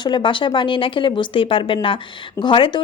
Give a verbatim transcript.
আসলে বাসায় বানিয়ে না খেলে বুঝতেই পারবেন না। ঘরে